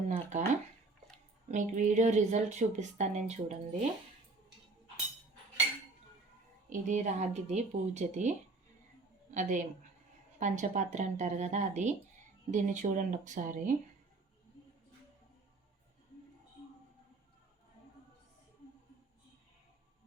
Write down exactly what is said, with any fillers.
అన్నాక మీకు video result చూపిస్తాను నేను, చూడండి. ఇది రాగిది పూజది, అదే పంచపాత్ర అంటారు కదా అది. దీన్ని చూడండి ఒకసారి.